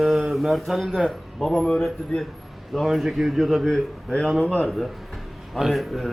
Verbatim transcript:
Mert Halil'de babam öğretti diye daha önceki videoda bir beyanım vardı. Hani evet.